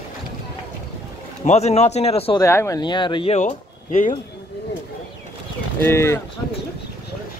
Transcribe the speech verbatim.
म चाहिँ नचिनेर सोधेँ है मैले यहाँ यो हो यही हो ए